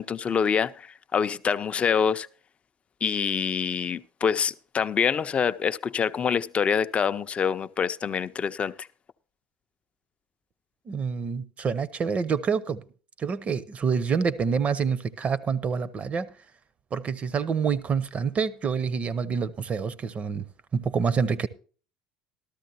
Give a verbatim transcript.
un solo día a visitar museos y pues también, o sea, escuchar como la historia de cada museo me parece también interesante. Mm, suena chévere. Yo creo que, yo creo que su decisión depende más en usted cada cuánto va a la playa, porque si es algo muy constante, yo elegiría más bien los museos que son un poco más enriquecedores.